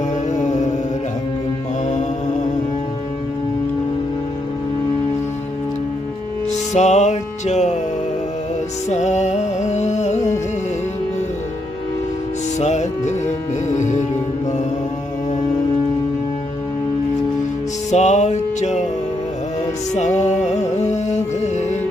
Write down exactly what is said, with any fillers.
ਸਾਚਾ ਸਾਹਿਬ ਸਦ ਮਿਹਰਬਾਨ, ਸਾਚਾ ਸਾਹਿਬ